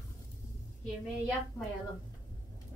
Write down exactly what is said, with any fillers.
Yemeği yakmayalım.